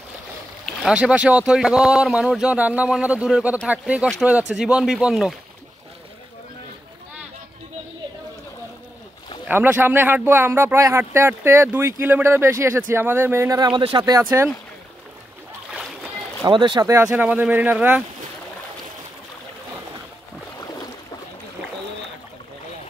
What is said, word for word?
আশেপাশে অথই সাগর, মানুষজন রান্না বান্না তো দূরের কথা, থাকতেই কষ্ট হয়ে যাচ্ছে, জীবন বিপন্ন। আমরা সামনে হাঁটবো, আমরা প্রায় হাঁটতে হাঁটতে দুই কিলোমিটার বেশি এসেছি। আমাদের মেরিনাররা আমাদের সাথে আছেন, আমাদের সাথে আছেন আমাদের মেরিনাররা।